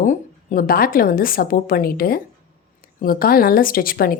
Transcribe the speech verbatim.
உங்கள் பேக்கில் வந்து சப்போர்ட் பண்ணிவிட்டு உங்கள் கால் நல்லா ஸ்ட்ரெச் பண்ணி